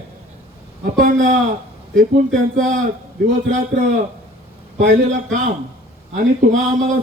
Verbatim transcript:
आपण एकूण त्यांचा दिवस रात्र पाहिलेला काम आणि तुम्हा आम्हाला